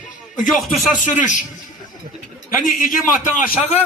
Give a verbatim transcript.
Yoktursa sürüş. Yani iki mattan aşağı